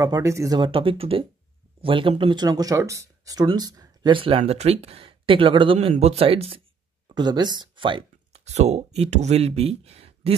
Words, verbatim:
Properties is our topic today. Welcome to Mister Anko Shorts. Students, let's learn the trick. Take logarithm in both sides to the base five. So it will be this